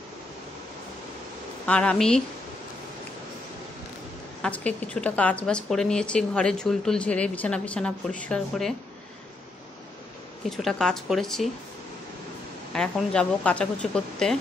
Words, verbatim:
আর আমি আজকে কিছুটা কাজ বাজ করে নিয়েছি, ঘরে ঝুল টুল ঝেড়ে বিছানা বিছানা পরিষ্কার করে কিছুটা কাজ করেছি। আর এখন যাব কাচাকুচি করতে।